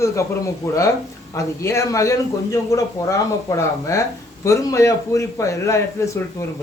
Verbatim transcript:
அப்புறமும் கூட அது என் மகன் கொஞ்சம் கூட பொறாமப்படாமல் பெருமையாக பூரிப்பாக எல்லா இடத்துலையும் சொல்லிட்டு வரும்.